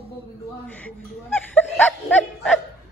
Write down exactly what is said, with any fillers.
Bumbiluan, bumbiluan.